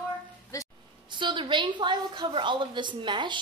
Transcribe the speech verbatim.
So the rain fly will cover all of this mesh.